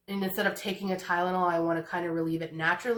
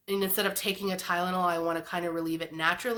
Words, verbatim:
and instead of taking a Tylenol, I want to kind of relieve it naturally.